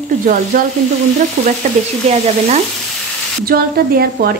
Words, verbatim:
একটু জল জল কিন্তু বন্ধুরা খুব একটা বেশি দেওয়া যাবে না। জলটা দেওয়ার পর